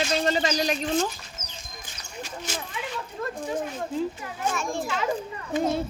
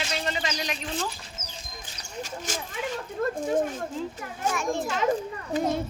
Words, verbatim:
गले बाले लगे